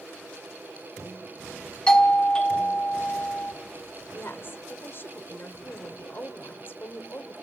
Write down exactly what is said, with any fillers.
Yes, but they shouldn't interfere with the old ones when the old